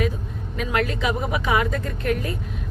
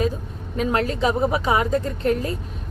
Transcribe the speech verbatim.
నేను మళ్ళీ గబగబా కార్ దగ్గరికి వెళ్ళి